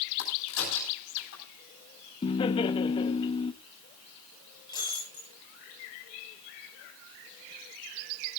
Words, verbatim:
(no speech)